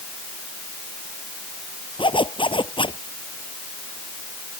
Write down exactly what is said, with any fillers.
(no speech)